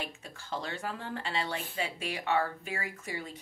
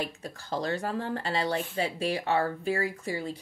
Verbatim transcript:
like the colors on them, and I like that they are very clearly